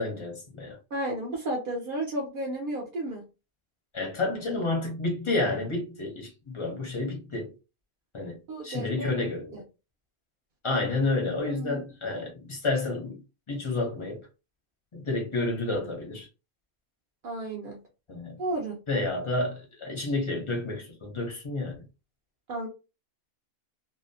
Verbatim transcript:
öncesinde ya. Aynen bu saatten sonra çok bir önemi yok değil mi? E, tabii canım artık bitti yani bitti. İş- bu, bu şey bitti. Hani Bu şimdilik defter öyle görünüyor. bitti. Aynen öyle. O yüzden Hmm. e, istersen hiç uzatmayıp direkt görüntü de atabilir. Aynen. E, Doğru. Veya da içindekileri dökmek istiyorsan döksün yani. Anladım.